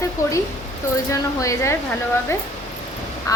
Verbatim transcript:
করি তো ওই জন্য হয়ে যায় ভালোভাবে।